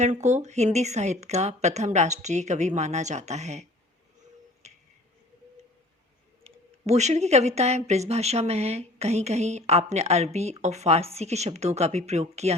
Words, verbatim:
भूषण को हिंदी साहित्य का प्रथम राष्ट्रीय कवि माना जाता है। भूषण की कविताएं ब्रजभाषा में हैं। कहीं कहीं आपने अरबी और फारसी के शब्दों का भी प्रयोग किया